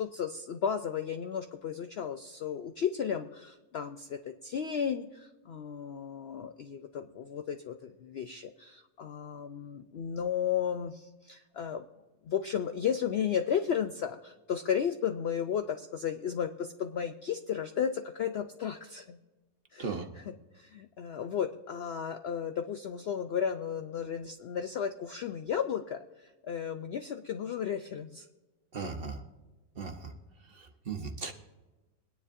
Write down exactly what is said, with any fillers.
Тут с с базово я немножко поизучала с учителем, там светотень, а, и вот та вот эти вот вещи. Ам, но, э, в общем, если у меня нет референса, то скорее из-под моего, так сказать, из моей из-под моей кисти рождается какая-то абстракция. Так. Э, вот, а, э, допустим, условно говоря, на нарис нарисовать кувшин и яблоко, э, мне всё-таки нужен референс. Ага, ага, мгм.